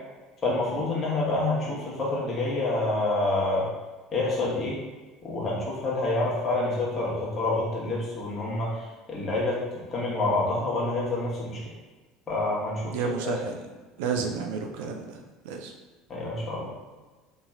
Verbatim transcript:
فالمفروض إن إحنا بقى هنشوف الفترة اللي جاية هيحصل إيه، وهنشوف هل هيعرف فعلًا يسيطر ترابط أوضة اللبس وإن هم اللعيبة تندمج مع بعضها والّا هيفضل نفس المشكلة، فهنشوف. يا مسهل، لازم يعملوا الكلام ده، لازم. أيوه إن شاء الله.